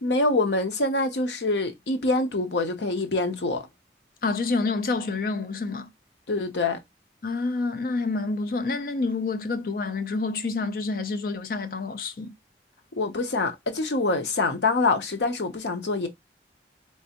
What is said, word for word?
没有，我们现在就是一边读博就可以一边做。啊，就是有那种教学任务是吗？对对对。啊，那还蛮不错。那那你如果这个读完了之后，去向就是还是说留下来当老师吗？我不想，呃就是我想当老师，但是我不想做研。